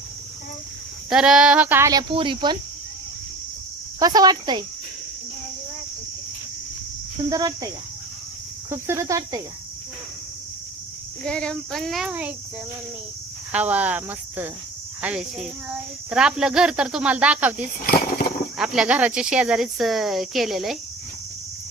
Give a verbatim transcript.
तर हो का आल्या पुरी पण. कसं वाटतंय? सुंदर वाटतंय का? खूपसुरत वाटतंय का? गरम पण नाही व्हायचं मम्मी. हवा मस्त हवेशीर. तर आपलं घर तर तुम्हाला दाखवतेच. आपल्या घराच्या शेजारीच केलेलं आहे.